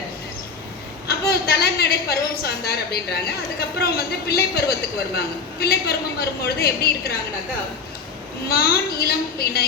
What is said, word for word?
அப்போ தளர்நடை பருவம் சார்ந்தார் அப்படின்றாங்க. அதுக்கப்புறம் வந்து பிள்ளை பருவத்துக்கு வருவாங்க. பிள்ளை பருவம் வரும்பொழுது எப்படி இருக்கிறாங்கனாக்கா, மான் இளம் பிணை